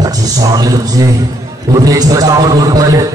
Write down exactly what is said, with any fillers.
पछि सहने रुपसे उठे छोटा और गोड़ पर